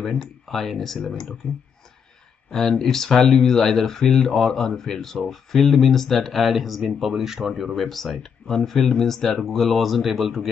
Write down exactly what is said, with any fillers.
element, I N S element. Okay, and its value is either filled or unfilled. So filled means that ad has been published onto your website. Unfilled means that Google wasn't able to get